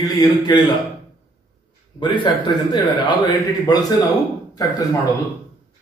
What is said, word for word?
ಇಲ್ಲಿ ಏನು ಕೇಳಿಲ್ಲ, ಬರೀ ಫ್ಯಾಕ್ಟರೈಸ್ ಅಂತ ಹೇಳಿದ್ದಾರೆ. ಆದ್ರೂ ಐಡೆಂಟಿಟಿ ಬಳಸೇ ನಾವು ಫ್ಯಾಕ್ಟರೈಸ್ ಮಾಡೋದು.